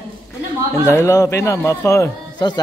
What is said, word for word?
Nhìn thử luôn, biết nó mập thôi.